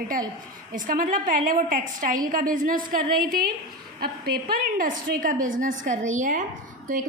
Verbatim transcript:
Capital. इसका मतलब पहले वो टेक्सटाइल का बिजनेस कर रही थी, अब पेपर इंडस्ट्री का बिजनेस कर रही है, तो एक